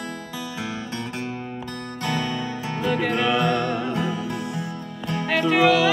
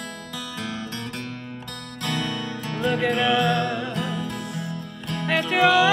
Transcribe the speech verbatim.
Look at us, after all